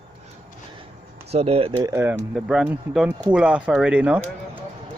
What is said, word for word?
So the the um the brand done cool off already, no?